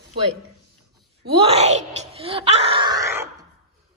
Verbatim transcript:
Wait. Wake up!